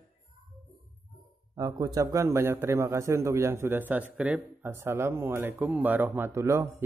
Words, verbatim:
Aku ucapkan banyak terima kasih untuk yang sudah subscribe. Assalamualaikum warahmatullahi wabarakatuh.